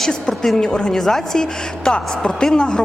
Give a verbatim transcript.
спортивні організації та спортивна громада.